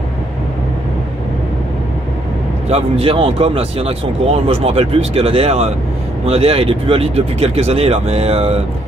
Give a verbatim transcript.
Là, vous me direz en com, là, s'il y en a qui sont au courant, moi je me rappelle plus parce que l'A D R, euh, mon A D R il est plus valide depuis quelques années là, mais euh,